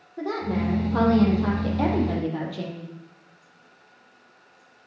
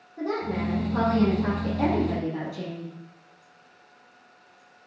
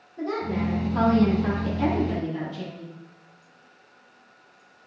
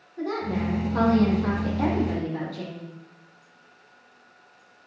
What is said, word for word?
For that matter, Pollyanna talked to everybody about Jerry.